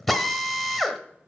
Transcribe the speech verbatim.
(no speech)